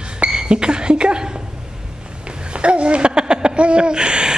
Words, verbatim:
Vem cá, vem cá.